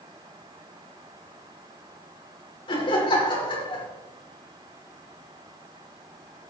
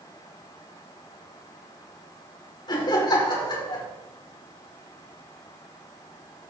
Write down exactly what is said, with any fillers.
(no speech)